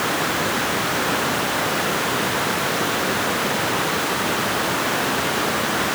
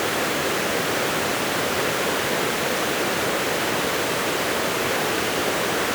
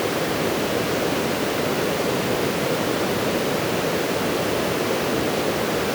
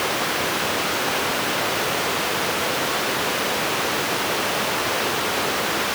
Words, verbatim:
(no speech)